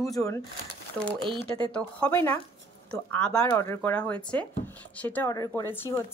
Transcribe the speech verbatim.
দুজন, তো এইটাতে তো হবে না, তো আবার অর্ডার করা হয়েছে। সেটা অর্ডার করেছি হচ্ছে